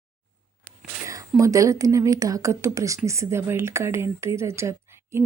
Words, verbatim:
ಮೊದಲ ದಿನವೇ ತಾಕತ್ತು ಪ್ರಶ್ನಿಸಿದ ವೈಲ್ಡ್ ಕಾರ್ಡ್ ಎಂಟ್ರಿ ರಜತ್.